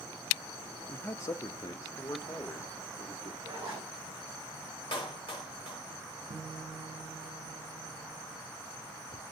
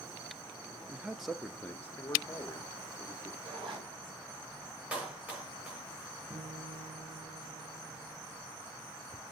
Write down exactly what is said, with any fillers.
We had separate things. They work harder.